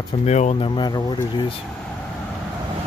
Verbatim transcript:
A mill, no matter what it is.